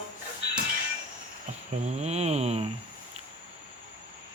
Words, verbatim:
อืม